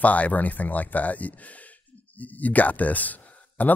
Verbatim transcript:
five or anything like that. You, you got this.